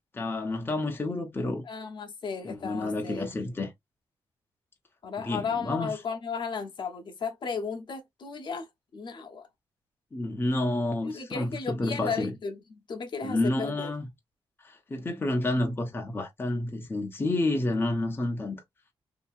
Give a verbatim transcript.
Estaba, no estaba muy seguro, pero Estaba más cerca, es estaba bueno más ahora que le cerca. acerté. Ahora, ahora Bien, vamos a ver vamos. cuál me vas a lanzar, porque esas preguntas tuyas, nada. No, Lo que quieres son que yo súper pierda, fáciles. Víctor. Tú me quieres hacer perder. No, te estoy preguntando cosas bastante sencillas, no, no son tanto.